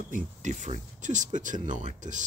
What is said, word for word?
something different just for tonight to